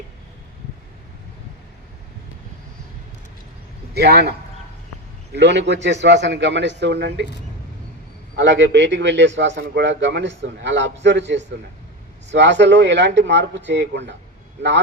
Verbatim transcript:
ధ్యానం. లోనికి వచ్చే శ్వాసను గమనిస్తూ ఉండండి, అలాగే బయటికి వెళ్ళే శ్వాసను కూడా గమనిస్తూ ఉండండి, అలా అబ్జర్వ్ చేస్తున్నాను. శ్వాసలో ఎలాంటి మార్పు చేయకుండా